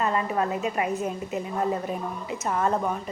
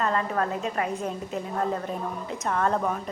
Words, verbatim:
అలాంటి వాళ్ళైతే ట్రై చేయండి, తెలియని వాళ్ళు ఎవరైనా ఉంటే చాలా బాగుంటుంది.